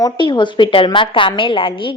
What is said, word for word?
મોટી હોસ્પિટલમાં કામે લાગી.